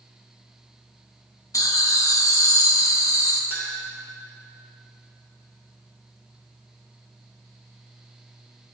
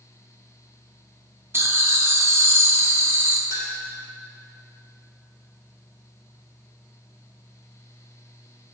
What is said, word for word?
(no speech)